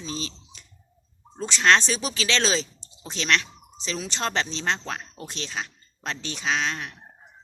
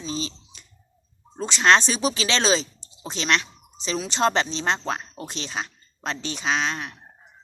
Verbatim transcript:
นี้ลูกค้าซื้อปุ๊บกินได้เลยโอเคไหมเซรุ้งชอบแบบนี้มากกว่าโอเคค่ะสวัสดีค่ะ